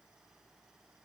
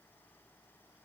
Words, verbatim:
(no speech)